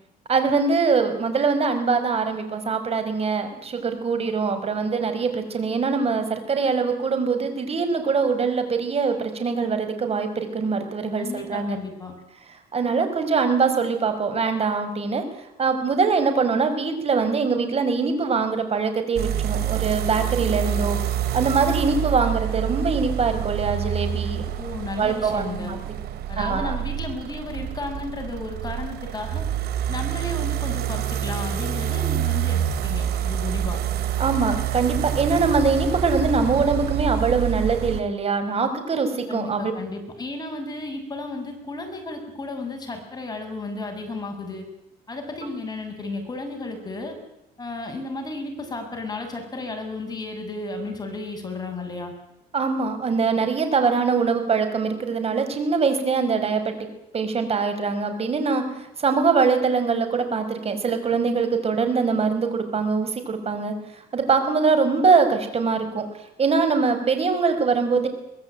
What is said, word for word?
அது வந்து முதல்ல வந்து அன்பா தான் ஆரம்பிப்போம். சாப்பிடாதீங்க, சுகர் கூடிரும். அப்புறம் வந்து நெறைய பிரச்சனை. ஏன்னா நம்ம சர்க்கரை அளவு கூடும்போது, திடீர்னு கூட உடல்ல பெரிய பிரச்சனைகள் வரதுக்கு வாய்ப்பு இருக்குன்னு மருத்துவர்கள் கண்டிப்பா, சொல்றாங்க. கண்டிப்பா. அதனால கொஞ்சம் அன்பா சொல்லி பார்ப்போம். வேண்டாம் அப்படின்னு. அ முதல்ல என்ன பண்ணோம்னா, வீட்ல வந்து எங்க வீட்ல அந்த இனிப்பு வாங்குற பழக்கத்தையே விட்டுருவோம். ஒரு பேக்கரில இருந்தோ, அந்த மாதிரி இனிப்பு வாங்குறது ரொம்ப இனிப்பா இருக்கும் இல்லையா? ஜிலேபி, ஓ! நல்ல பால்கோவா அந்த விஷயங்க. மாதிரி. ஆ. அதாவது நம்ம வீட்ல முதியவர் இருக்காங்கன்றது ஒரு காரணத்துக்காக, நம்மளே வந்து கொஞ்சம் குறைச்சுக்கலாம் அப்படிங்கிறத நீங்க வந்து எடுத்துக்கிறீங்க. ஒரு முடிவா. ஆமா. கண்டிப்பா. ஏன்னா நம்ம அந்த இனிப்புகள் வந்து நம்ம உடம்புக்குமே அவ்வளவு நல்லது இல்ல இல்லையா? நாக்குக்கு ருசிக்கும். கண்டிப்பா, அவள் கண்டிப்பா. ஏன்னா வந்து இப்பலாம் வந்து குழந்தைகளுக்கு கூட வந்து சர்க்கரை அளவு வந்து அதிகமாகுது. அத பத்தி நீங்க என்ன நினைக்கிறீங்க? குழந்தைகளுக்கு அ இந்த மாதிரி இனிப்பு சாப்பிடுறனால சர்க்கரை அளவு வந்து ஏறுது அப்படின்னு சொல்லி சொல்றாங்க இல்லையா? ஆமா. அந்த நெறைய தவறான உணவு பழக்கம் இருக்கிறதுனால, சின்ன வயசுலயே அந்த டயபெட்டிக் பேஷண்ட் ஆயிடுறாங்க அப்படின்னு நான் சமூக வலைதளங்கள்ல கூட பார்த்துருக்கேன். சில குழந்தைகளுக்கு தொடர்ந்து அந்த மருந்து குடுப்பாங்க, ஊசி குடுப்பாங்க. அது பார்க்கும்போதெல்லாம் ரொம்ப கஷ்டமா இருக்கும். ஏன்னா நம்ம பெரியவங்களுக்கு வரும்போது